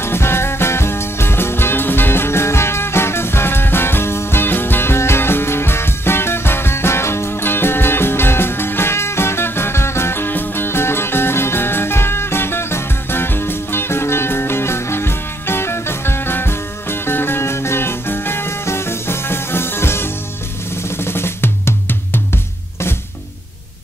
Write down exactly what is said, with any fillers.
(no speech)